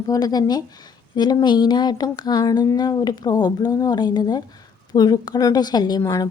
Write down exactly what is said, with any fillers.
അതുപോലെ തന്നെ ഇതിൽ മെയിനായിട്ടും കാണുന്ന ഒരു പ്രോബ്ലം എന്ന് പറയുന്നത് പുഴുക്കളുടെ ശല്യമാണ്.